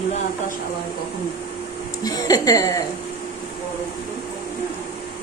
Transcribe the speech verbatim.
খোলা আকাশ আবার কখন